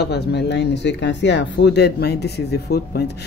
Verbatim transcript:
as my lining. So you can see I folded mine. This is the fold point.